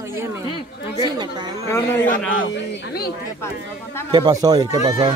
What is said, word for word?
Oye, no, no, no digo nada. ¿Qué pasó hoy? ¿Qué pasó?